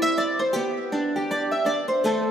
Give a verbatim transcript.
(no speech)